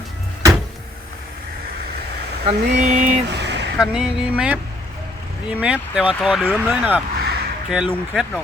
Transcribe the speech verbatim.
คันนี้คันนี้รีเมฟรีเมฟแต่ว่าทอเดิมเลยนะครับแค่ลุงแคทหรอก